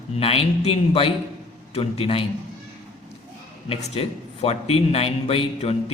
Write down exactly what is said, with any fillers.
nineteen by twenty-nine. Next fourteen, nine by twenty